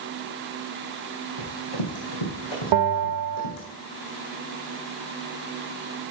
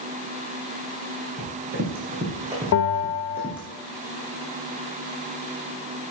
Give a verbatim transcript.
(no speech)